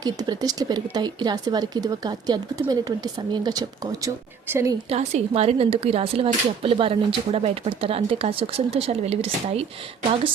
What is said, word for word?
కీర్తి ప్రతిష్టలు పెరుగుతాయి. ఈ రాశి వారికి ఇది ఒక అతి అద్భుతమైనటువంటి సమయంగా చెప్పుకోవచ్చు. శని రాశి మారినందుకు ఈ రాశుల వారికి అప్పుల భారం నుంచి కూడా బయటపడతారు. అంతేకాదు సుఖ సంతోషాలు వెలువరిస్తాయి. భాగస్వామి